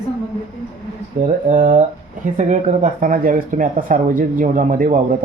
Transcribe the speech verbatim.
तर हे सगळं करत असताना ज्यावेळेस तुम्ही आता सार्वजनिक जीवनामध्ये वावरत